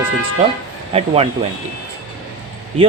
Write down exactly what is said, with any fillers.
install at one twenty.